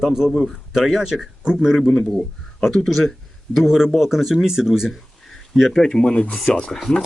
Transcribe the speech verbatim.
Там зловив троячок, крупної риби не було. А тут уже друга рибалка на цьому місці, друзі. І опять у мене десятка. Ну,